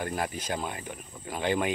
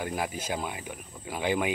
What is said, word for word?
rin natin siya mga idol. Huwag lang kayo may